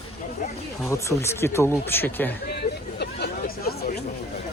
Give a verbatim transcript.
Гуцульські тулупчики.